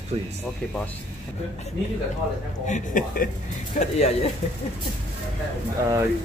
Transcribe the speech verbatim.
Please. Okay, boss. 你呢個拖嚟聽我講啊。Cut ear 嘢。誒。